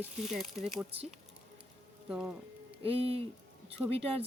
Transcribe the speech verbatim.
রেসিপিটা একটাতে করছি। তো এই ছবিটার